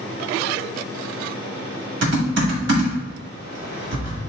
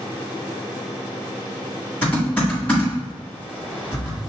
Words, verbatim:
(no speech)